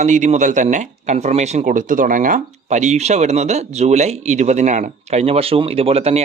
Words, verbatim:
തീയതി മുതൽ തന്നെ കൺഫർമേഷൻ കൊടുത്തു തുടങ്ങാം. പരീക്ഷ വരുന്നത് ജൂലൈ ഇരുപതിനാണ്. കഴിഞ്ഞ വർഷവും ഇതുപോലെ തന്നെ